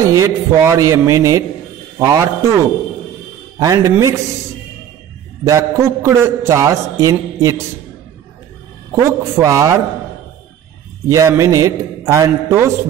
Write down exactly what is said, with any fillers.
heat for a minute or two and mix the cooked sauce in it. Cook for a minute and toast